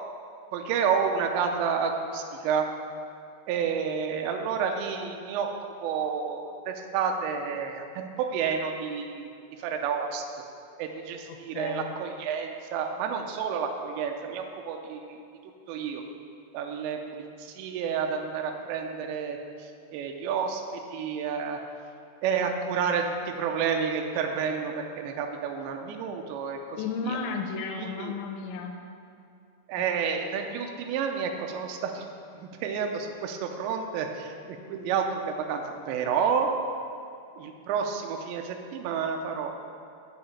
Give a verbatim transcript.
poiché ho una casa acustica, e allora mi, mi occupo d'estate a tempo pieno di, di fare da host e di gestire l'accoglienza, ma non solo l'accoglienza, mi occupo di, di tutto io, dalle pulizie ad andare a prendere eh, gli ospiti eh, e a curare tutti i problemi che intervengono, perché ne capita uno al minuto e così via. Immagino, Quindi, mamma mia. eh, negli ultimi anni, ecco, sono stato impegnato su questo fronte e quindi altro che vacanza. Però il prossimo fine settimana farò